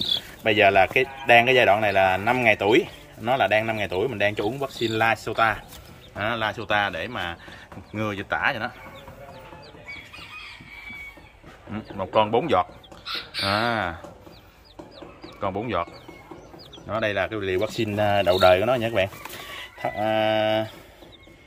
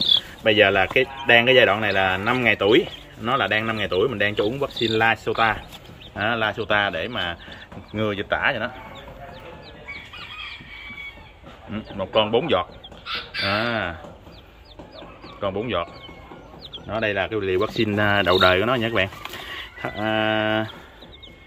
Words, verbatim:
Bây giờ là cái đang cái giai đoạn này là năm ngày tuổi, nó là đang năm ngày tuổi, mình đang cho uống vaccine Lysota, à, Lysota để mà ngừa dịch tả cho nó. Một con bốn giọt, à, con bốn giọt. Đó, đây là cái liều vaccine đầu đời của nó nha các bạn. À,